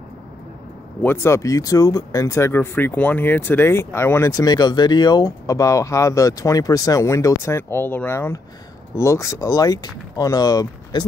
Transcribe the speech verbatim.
What's up YouTube, Integra Freak one here. Today I wanted to make a video about how the twenty percent window tint all around looks like on a, it's